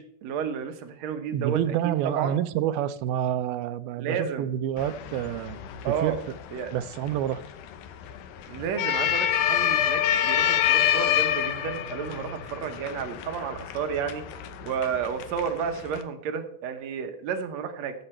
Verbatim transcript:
اللي هو اللي لسه فاتحينه جديد دوت الجديد ده اكيد يعني انا طبعا نفسي اروح اصلا، ما ب- بشوف له لازم. فيديوهات آه، كتير اه يا- بس عمري ما رحت. لازم. عايز اقول لك صحابي هناك بيروحوا يتصوروا صور جامده جدا، فلازم اروح اتفرج يعني على طبعا على الاثار يعني، و- واتصور بقى شبههم كده يعني، لازم هنروح هناك.